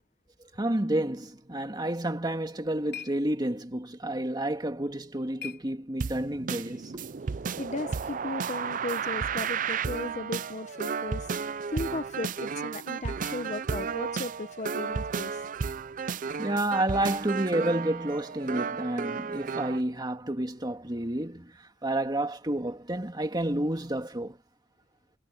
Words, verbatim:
I'm dense, and I sometimes struggle with really dense books. I like a good story to keep me turning pages. It does keep you turning pages, but it requires a bit more focus. Think of it, it's an intellectual workout. What's your preferred reading space? Yeah, I like to be able to get lost in it, and if I have to be stopped read it paragraphs too often, I can lose the flow.